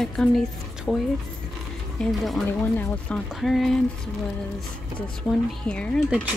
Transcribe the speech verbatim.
Check on these toys, and the only one that was on clearance was this one here, the